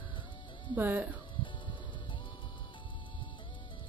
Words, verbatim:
but